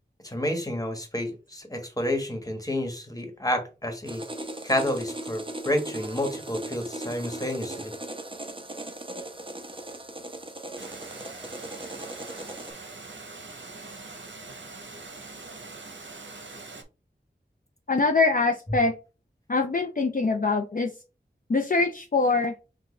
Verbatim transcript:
It's amazing how space exploration continuously acts as a catalyst for breakthrough in multiple fields simultaneously. Another aspect I've been thinking about is the search for